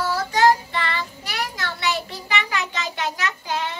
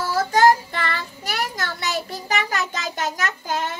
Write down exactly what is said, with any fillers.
我的大年我每平常在改在那些。